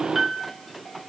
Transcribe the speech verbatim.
(no speech)